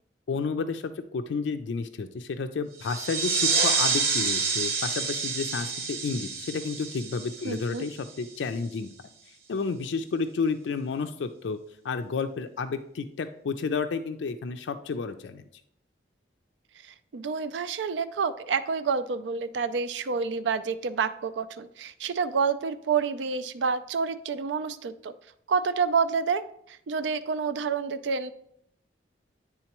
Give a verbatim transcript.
অনুবাদের সবচেয়ে কঠিন যে জিনিসটি হচ্ছে সেটা হচ্ছে ভাষার যে সূক্ষ্ম আবেগটি রয়েছে, পাশাপাশি যে সাংস্কৃতিক ইঙ্গিত সেটা কিন্তু ঠিকভাবে তুলে হুম, হুম। ধরাটাই সবচেয়ে চ্যালেঞ্জিং হয়। এবং বিশেষ করে চরিত্রের মনস্তত্ত্ব আর গল্পের আবেগ ঠিকঠাক পৌঁছে দেওয়াটাই কিন্তু এখানে সবচেয়ে বড় চ্যালেঞ্জ। দুই ভাষার লেখক একই গল্প বললে তাদের শৈলী বা যে একটা বাক্য গঠন, সেটা গল্পের পরিবেশ বা চরিত্রের মনস্তত্ত্ব কতটা বদলে দেয়? যদি কোনো উদাহরণ দিতেন।